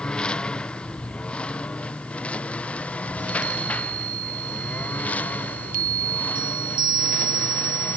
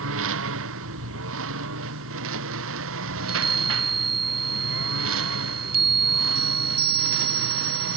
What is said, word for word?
(no speech)